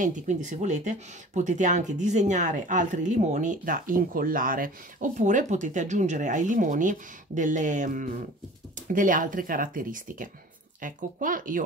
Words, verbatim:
quindi se volete potete anche disegnare altri limoni da incollare, oppure potete aggiungere ai limoni delle, delle altre caratteristiche. Ecco qua, io